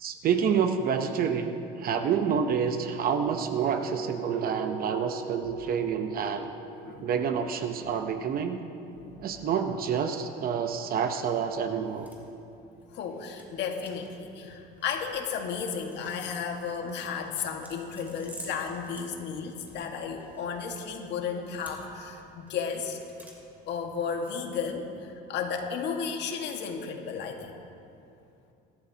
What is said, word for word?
Speaking of vegetarian, have you noticed how much more accessible and diverse vegetarian and vegan options are becoming? It's not just uh, sad salads anymore. Oh, definitely. I think it's amazing. I have um, had some incredible plant based meals that I honestly wouldn't have guessed uh, were vegan. Uh, the innovation is incredible, I think.